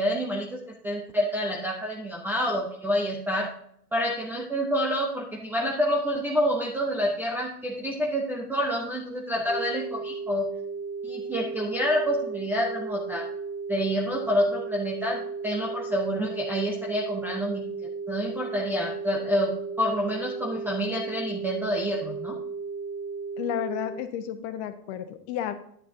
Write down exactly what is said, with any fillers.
de animalitos que estén cerca de la casa de mi mamá o donde yo vaya a estar, para que no estén solos, porque si van a ser los últimos momentos de la tierra, qué triste que estén solos, ¿no? Entonces tratar de darles cobijo. Y si es que hubiera la posibilidad remota de irnos para otro planeta, tenlo por seguro que ahí estaría comprando mi ticket. No me importaría, por lo menos con mi familia, hacer el intento de irnos, ¿no? La verdad, estoy súper de acuerdo. Y a